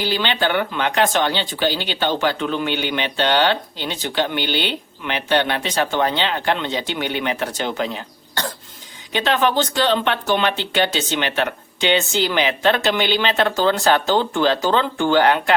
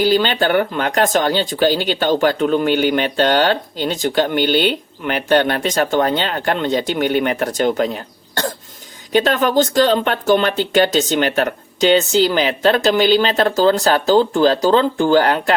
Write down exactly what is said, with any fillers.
milimeter, maka soalnya juga ini kita ubah dulu milimeter, ini juga milimeter. Nanti satuannya akan menjadi milimeter jawabannya. Kita fokus ke empat koma tiga desimeter. Desimeter ke milimeter turun satu, dua turun dua angka.